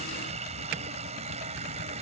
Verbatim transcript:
(no speech)